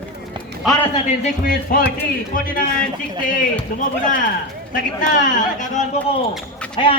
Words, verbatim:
Oras natin, six minutes, forty, forty-nine, sixty-eight. Sumubo na. Sa gitna. Nagkagawan po ko. Ayan.